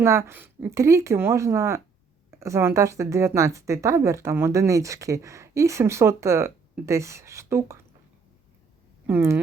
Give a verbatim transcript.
На трійки можна завантажити дев'ятнадцятий табір, там одинички, і сімсот десь штук